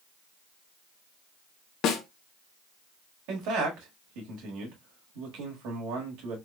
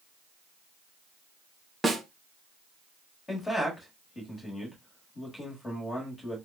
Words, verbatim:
In fact, he continued, looking from one to a